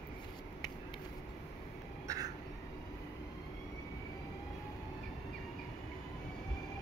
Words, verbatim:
(no speech)